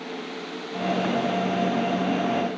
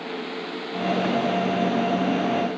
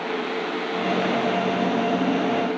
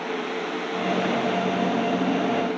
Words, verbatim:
(no speech)